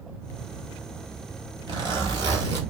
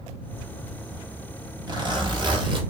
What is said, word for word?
You